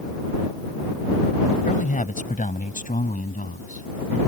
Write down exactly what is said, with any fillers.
Early habits predominate strongly in dogs.